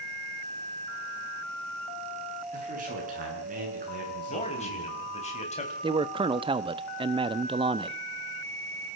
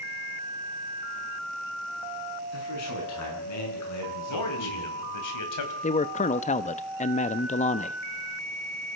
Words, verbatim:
After a short time, the man declared himself. Nor did she, did she attempt. They were Colonel Talbot and Madame Delaunay.